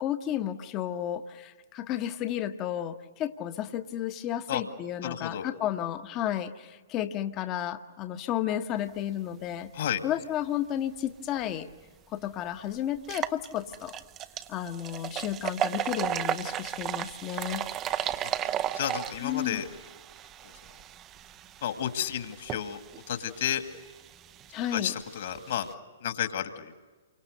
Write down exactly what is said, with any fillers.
大きい目標を掲げすぎると、結構挫折しやすいあ、っていうのが、なるほど。過去のはい、経験から、あの、証明されているので、はい。私はほんとにちっちゃいことから始めて、コツコツと、あの、習慣化できるように意識していますね。あ、じゃあ、なんか今まで、うん。なんその、ま、大きすぎる目標を立てて、失敗しはい。たことが、まあ、何回かあるという